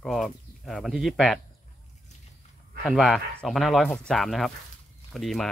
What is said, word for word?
ก็วันที่ยี่สิบแปดธันวาคมสองพันห้าร้อยหกสิบสามนะครับพอดีมา